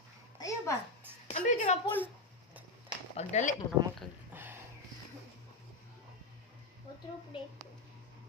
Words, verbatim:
Ayaw ba? Ambil ka na, Paul. Pagdali mo naman kag... Otro plate.